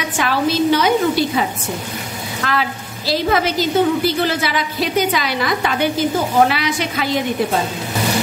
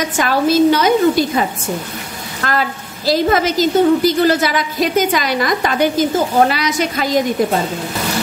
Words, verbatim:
Chowmein নয় রুটি খাচ্ছে। আর এইভাবে কিন্তু রুটিগুলো যারা খেতে চায় না তাদের কিন্তু অনায়াসে খাইয়ে দিতে পারবে।